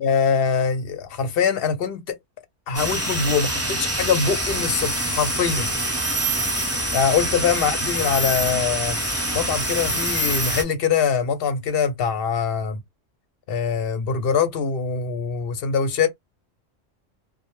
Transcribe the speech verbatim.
آه حرفيا انا كنت هموت من جوه، ما حطيتش حاجه في بقي من الصبح حرفيا. يعني قلت فاهم اعدي من على مطعم كده، في محل كده، مطعم كده بتاع آه برجرات و- وسندوتشات.